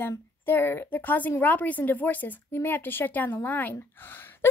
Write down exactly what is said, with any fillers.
them. They're, they're causing robberies and divorces. We may have to shut down the line.